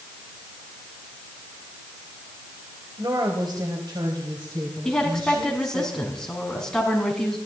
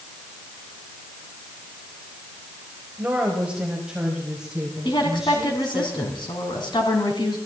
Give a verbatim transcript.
Nora was in a turn to this table. He had expected resistance or a stubborn refusal.